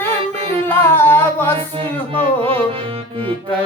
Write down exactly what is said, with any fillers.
मिला बस हो कि